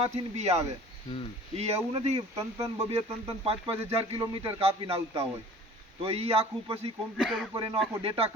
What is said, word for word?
માંથી બી આવે ઈ એવું નથી ત્રણ ત્રણ બે ત્રણ ત્રણ પાંચ પાંચ હજાર કિલોમીટર કાપીને આવતા હોય તો ઈ આખું પછી કોમ્પ્યુટર ઉપર એનો આખો ડેટા